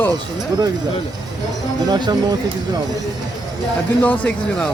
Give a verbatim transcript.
Olsun, bu da güzel. Öyle. Dün akşam da on sekiz bin aldım. Ha, dün de on sekiz bin aldım.